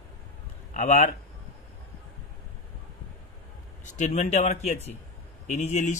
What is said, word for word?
আবার স্টেটমেন্টে আমার কি আছে, এনি যে লিস্ট